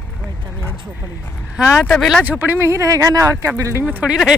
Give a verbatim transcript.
हाँ तबेला झोपड़ी में ही रहेगा ना, और क्या बिल्डिंग में थोड़ी रहे।